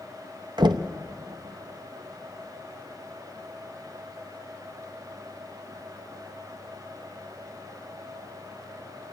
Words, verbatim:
(no speech)